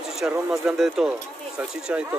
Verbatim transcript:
Chicharrón más grande de todo. Salchicha y todo.